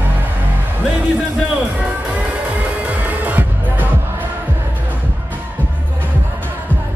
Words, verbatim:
Ladies and gentlemen,